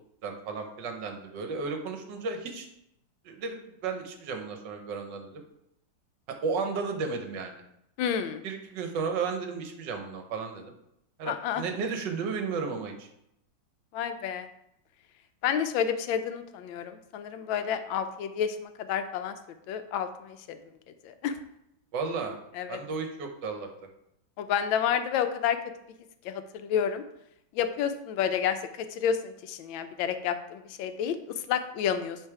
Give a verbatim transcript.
falan filan dendi böyle. Öyle konuşulunca hiç dedim ben içmeyeceğim bundan sonra biberondan dedim. Ha, o anda da demedim yani. Hımm. bir iki gün sonra ben dedim içmeyeceğim bundan falan dedim. A, Herhâlde a! ne ne düşündüğümü bilmiyorum ama hiç. Vay be! Ben de şöyle bir şeyden utanıyorum. Sanırım böyle altı yedi yaşıma kadar falan sürdü. Altıma işedim bir gece. Valla, bende Evet. o hiç yoktu Allah'tan. O bende vardı ve o kadar kötü bir his ki hatırlıyorum. Yapıyorsun böyle gerçi kaçırıyorsun çişini ya bilerek yaptığın bir şey değil. Islak uyanıyorsun.